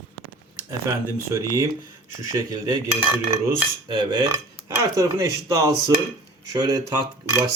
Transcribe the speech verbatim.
Efendim söyleyeyim. Şu şekilde gezdiriyoruz. Evet. Her tarafına eşit dağılsın. Şöyle tat ulaşsın.